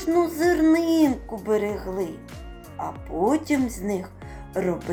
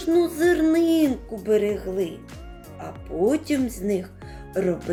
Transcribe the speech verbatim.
кожну зернинку берегли, а потім з них робили